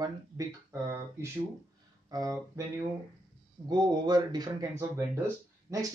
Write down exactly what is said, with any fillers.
one big uh, issue uh, when you go over different kinds of vendors. Next